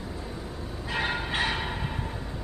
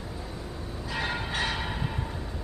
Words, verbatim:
(no speech)